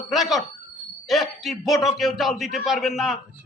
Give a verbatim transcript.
Record, একটি ভোটও কেউ জাল দিতে পারবেন না।